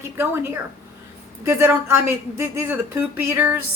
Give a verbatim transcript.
keep going here. Because they don't, I mean, th these are the poop eaters.